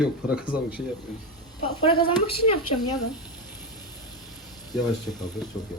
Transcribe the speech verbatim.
Yok, para kazanmak için yapmıyoruz. Pa para kazanmak için yapacağım ya ben. Yavaşça kaldır, çok yavaş.